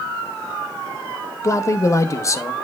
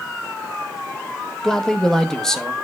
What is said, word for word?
Gladly will I do so.